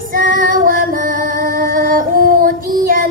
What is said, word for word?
وما